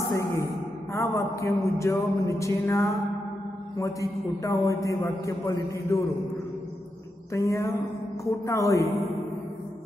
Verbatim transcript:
થઈએ। આ વાક્ય મુજબ નીચેનામાંથી ખોટા હોય તે વાક્ય પર લીટી દોરો। તો અહીંયા ખોટા હોય